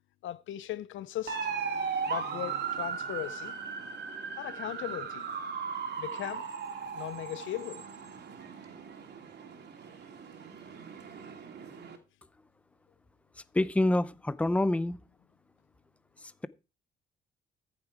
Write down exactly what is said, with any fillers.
A patient consists that transparency and accountability become non-negotiable. Speaking of autonomy, spe-